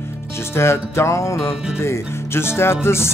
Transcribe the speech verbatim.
just at dawn of the day, just at the